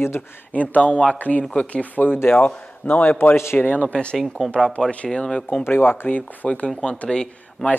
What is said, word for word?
vidro, então o acrílico aqui foi o ideal. Não é poliestireno, eu pensei em comprar poliestireno, eu comprei o acrílico, foi o que eu encontrei mais